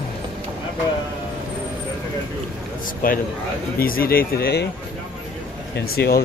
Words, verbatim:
It's quite a busy day today. You can see all